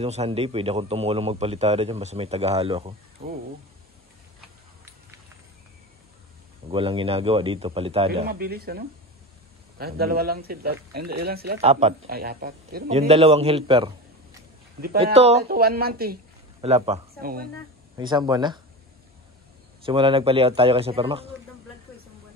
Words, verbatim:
Yung Sunday, pwede akong tumulong magpalitada dyan basta may tagahalo ako. Oo. Pag walang ginagawa dito, palitada. Pero mabilis, ano? Kahit dalawa lang sila. Ilan sila? Apat. Ay, apat. Pero yung dalawang helper. Hindi pa ito, ito one month eh. Wala pa. Isang buwan na. May isang buwan na? Simula nagpaliout tayo kay Supermac.